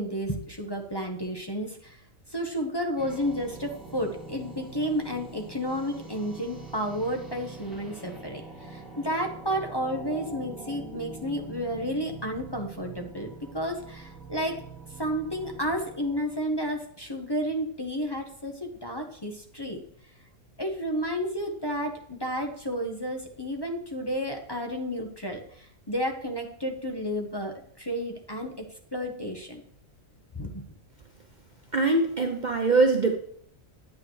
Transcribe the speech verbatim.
these sugar plantations. So, sugar wasn't just a food, it became an economic engine powered by human suffering. That part always makes it makes me really uncomfortable because, like, something as innocent as sugar in tea had such a dark history. It reminds you that diet choices, even today, aren't neutral. They are connected to labor, trade, and exploitation. And empires